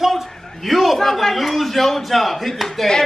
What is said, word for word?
You about to lose your job. Hit this day.